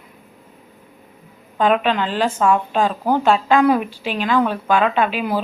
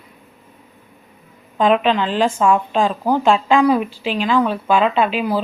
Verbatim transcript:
பரோட்டா நல்லா சாஃப்டாக இருக்கும். தட்டாமல் விட்டுட்டிங்கன்னா உங்களுக்கு பரோட்டா அப்படியே மொறு